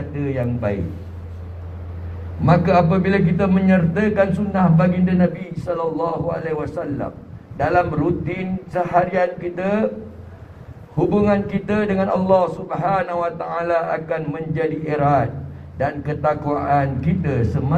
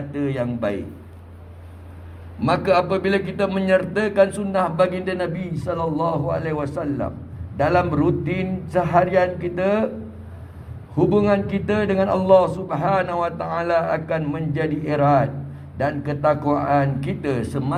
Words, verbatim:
yang baik. Maka apabila kita menyertakan sunnah baginda Nabi sallallahu alaihi wasallam dalam rutin seharian kita, hubungan kita dengan Allah Subhanahu wa taala akan menjadi erat dan ketakwaan kita semakin